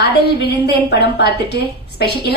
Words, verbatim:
காதல் விழுந்தேன் படம் பார்த்துட்டு ஸ்பெஷல்